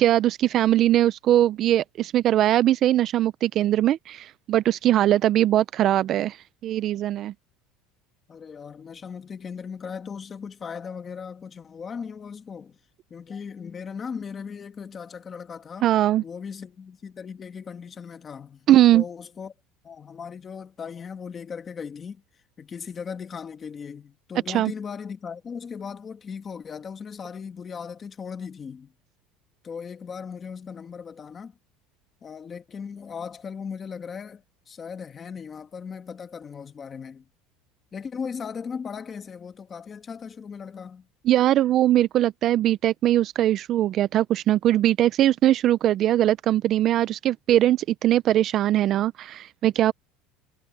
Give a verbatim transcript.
उसके बाद उसकी फैमिली ने उसको ये इसमें करवाया भी सही, नशा मुक्ति केंद्र में, बट उसकी हालत अभी बहुत खराब है। यही रीजन है। अरे यार, नशा मुक्ति केंद्र में कराया तो उससे कुछ फायदा वगैरह कुछ हुआ नहीं हुआ उसको? क्योंकि मेरा ना मेरे भी एक चाचा का लड़का था, हाँ। वो भी इसी इसी तरीके की कंडीशन में था। हम्म। तो उसको अ, हमारी जो ताई हैं वो लेकर के गई थी किसी जगह दिखाने के लिए। तो दो अच्छा। तीन बार ही दिखाया था, उसके बाद वो ठीक हो गया था, उसने सारी बुरी आदतें छोड़ दी थी। तो एक बार मुझे उसका नंबर बताना। अ, लेकिन आजकल वो मुझे लग रहा है शायद है नहीं वहां पर, मैं पता करूंगा उस बारे में। लेकिन वो इस आदत में पड़ा कैसे? वो तो काफी अच्छा था शुरू में लड़का। यार वो मेरे को लगता है बीटेक में ही उसका इशू हो गया था, कुछ ना कुछ बीटेक से ही उसने शुरू कर दिया गलत कंपनी में। आज उसके पेरेंट्स इतने परेशान है ना, मैं क्या